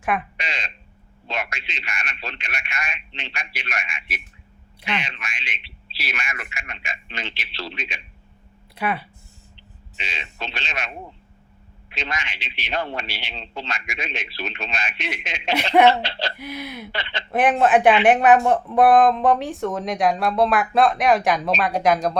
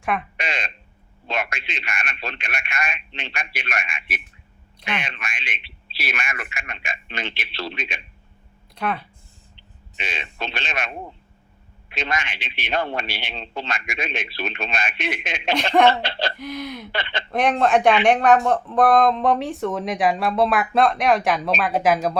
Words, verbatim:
ค่ะเออบอกไปซื้อผ่าน้ำฝนกันราคาหนึ่งพันเจ็ดร้อยห้าสิบแต่หมายเลขขี่ม้ารถคันนั้นก็หนึ่งเจ็ดศูนย์ด้วยกันค่ะเออผมก็เลยว่าอู้คือมาหายจังสีเนาะวันนี้แห่งผมมักอยู่ด้วยเลขศูนย์ผมมาที่แห่งอาจารย์แห่งว่าบ่บ่บ่มีศูนย์อาจารย์มาบ่มักเนาะแนวอาจารย์บ่มักอาจารย์ก็